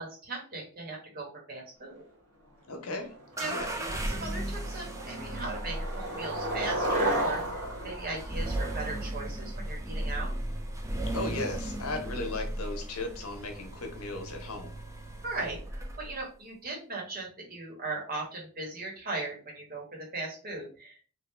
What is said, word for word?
was tempting to have to go for fast food. Okay. Do you have any other tips on maybe how to make home meals faster or maybe ideas for better choices when you're eating out? Oh, yes. I'd really like those tips on making quick meals at home. All right. Well, you know, you did mention that you are often busy or tired when you go for the fast food.